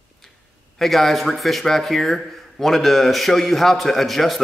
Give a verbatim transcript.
Hey guys, Rick Fishback here. Wanted to show you how to adjust the